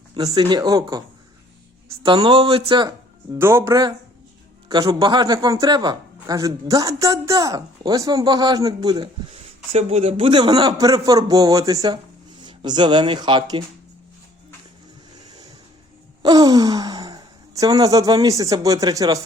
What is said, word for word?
на синє око. Становиться добре. Кажу, багажник вам треба? Каже, да-да-да, ось вам багажник буде. Все буде. Буде вона перефарбовуватися в зелений хакі. Ох. Це вона за два місяці буде третій раз